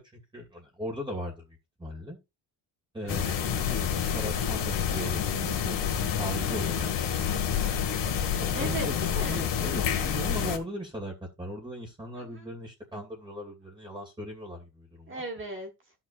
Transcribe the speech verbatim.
Çünkü hani orada da vardır büyük ihtimalle. Eee, Evet, değil mi? Ama orada da bir sadakat var. Orada da Hı insanlar hı. birbirlerini, işte, kandırmıyorlar, birbirlerine yalan söylemiyorlar gibi bir durum var. Evet.